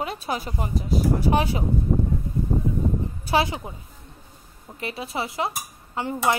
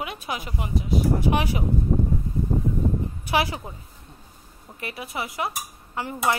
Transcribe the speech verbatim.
করে ছয়শো পঞ্চাশ ছয়শো ছয়শো করে ওকে এটা ছয়শো আমি